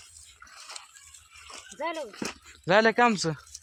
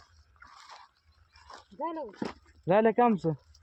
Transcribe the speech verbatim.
झालं झालं का आमचं